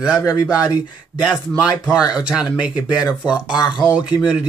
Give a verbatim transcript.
Love everybody. That's my part of trying to make it better for our whole community.